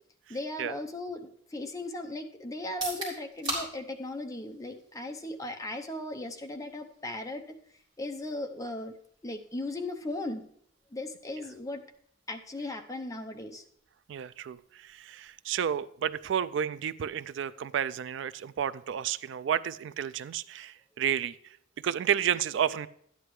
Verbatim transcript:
They are Yeah. also facing some, like they are also attracted by uh, technology. Like I see, I, I saw yesterday that a parrot is uh, uh, like using the phone. This Yeah. is what actually happened nowadays. Yeah. True. So, but before going deeper into the comparison, you know, it's important to ask, you know, what is intelligence really? Because intelligence is often